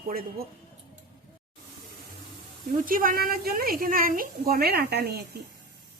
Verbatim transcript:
করে দেবো। লুচি বানানোর জন্য এখানে আমি গমের আটা নিয়েছি।